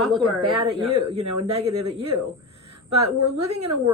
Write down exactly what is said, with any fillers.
look bad at yeah. you, you know, negative at you. But we're living in a world